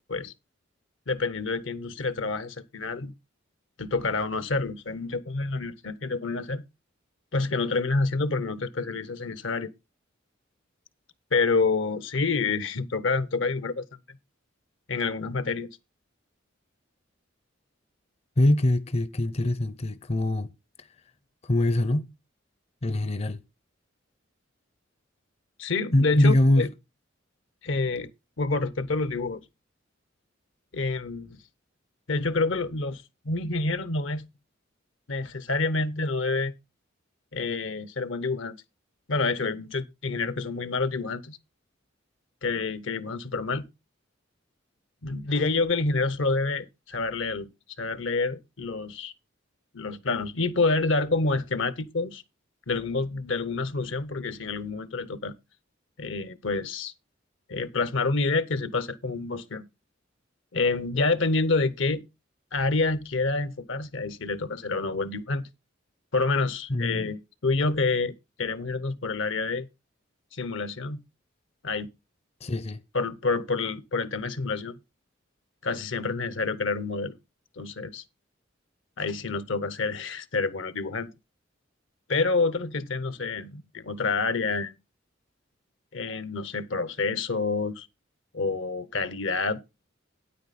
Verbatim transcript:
pues dependiendo de qué industria trabajes al final, te tocará o no hacerlo. O sea, hay muchas cosas en la universidad que te ponen a hacer, pues que no terminas haciendo porque no te especializas en esa área. Pero sí, toca, toca dibujar bastante en algunas materias. Oye, qué, qué, qué interesante, como, como eso, ¿no? En general. Sí, de Mm, hecho, Digamos, eh, eh, bueno, con respecto a los dibujos, em, de hecho creo que lo- los, un ingeniero no es necesariamente, no debe eh, ser buen dibujante. Bueno, de hecho, hay muchos ingenieros que son muy malos dibujantes, que, que dibujan súper mal. Diría yo que el ingeniero solo debe saber leer, saber leer los, los planos y poder dar como esquemáticos de, algún, de alguna solución, porque si en algún momento le toca, eh, pues, eh, plasmar una idea que sepa hacer como un bosquejo. Eh, ya dependiendo de qué área quiera enfocarse, ahí sí le toca ser o no buen dibujante. Por lo menos mm, eh, tú y yo que queremos irnos por el área de simulación, ahí, sí, sí. por, por, por el, por el tema de simulación, casi siempre es necesario crear un modelo. Entonces, ahí sí nos toca ser, ser buenos dibujantes. Pero otros que estén, no sé, en, en otra área, en, no sé, procesos o calidad,